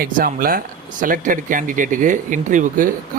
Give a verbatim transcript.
எக்ஸாமில் செலக்டட் கேண்டிடேட்டுக்கு இன்டர்வியூக்கு